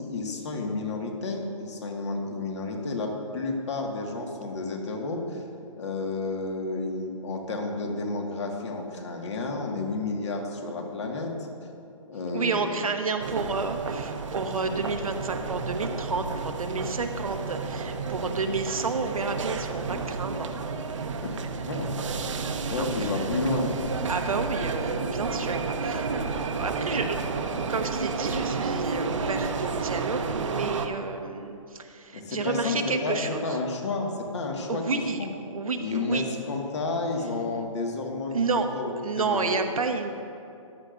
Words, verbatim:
Ils sont une minorité, ils sont une, mon- une minorité. La plupart des gens sont des hétéros. Euh, en termes de démographie, on craint rien. On est huit milliards sur la planète. Oui, on Euh, craint rien pour, euh, pour euh, deux mille vingt-cinq, pour deux mille trente, pour deux mille cinquante, pour deux mille cent, on verra bien si on va craindre. ouais, tu vas plus loin. Ah bah oui, euh, bien sûr. Après, je, comme je l'ai dit, je suis euh, ouverte au dialogue, mais euh, Mais j'ai ces personnes, remarqué c'est quelque pas, c'est pas chose. un choix, c'est pas un choix qu'ils font. Oui, oui, Ils naissent oui. comme ça, ils ont des hormones qui Non, développent, non, il n'y a développent. pas une